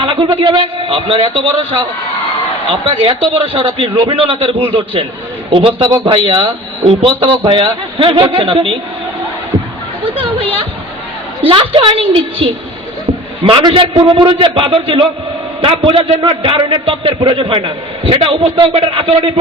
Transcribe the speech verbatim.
তালা খুলবে কিভাবে? আপনার এত বড় সাহস, আপনার এত বড় সাহস, আপনি রবীন্দ্রনাথের ভুল ধরছেন। উপস্থাপক ভাইয়া, উপস্থাপক ভাইয়া কি করছেন আপনি? উপস্থাপক ভাইয়া লাস্ট ওয়ার্নিং দিচ্ছি, মানুষের পূর্বপুরুষ যে বাদর ছিল তা বোঝার জন্য ডারউইনের তত্ত্বের প্রয়োজন হয় না, সেটা উপস্থাপক ভাইয়ের আচরণের